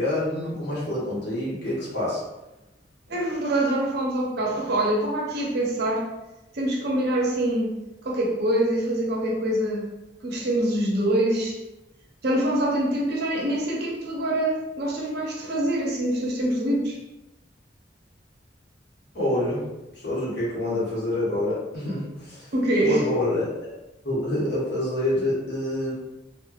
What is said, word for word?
Não ficou mais falando contigo, o que é que se passa? É verdade, já não falamos há bocado. Opa, olha, estava aqui a pensar, temos que combinar assim qualquer coisa e fazer qualquer coisa que gostemos os dois. Já não fomos há tanto tempo que eu já nem, nem sei o que é que tu agora gostas mais de fazer, assim, nos teus tempos livres. Olha, sabes o que é que eu ando a fazer agora? O quê? Eu agora estou a fazer.